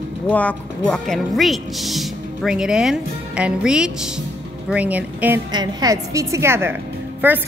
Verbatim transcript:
walk, walk, and reach. Bring it in and reach. Bring it in and heads, feet together. First